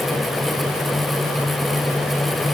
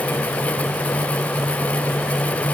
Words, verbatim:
(no speech)